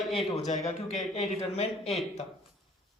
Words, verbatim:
Eight हो जाएगा क्योंकि ए डिटरमिनेंट एट था।